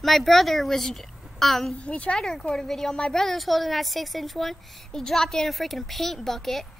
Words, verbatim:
My brother was, um, we tried to record a video. My brother was holding that six inch one. He dropped it in a freaking paint bucket.